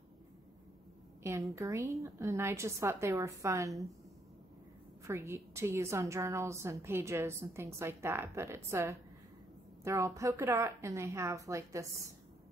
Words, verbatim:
in green, and I just thought they were fun for you to use on journals and pages and things like that. But it's a, they're all polka dot, and they have like this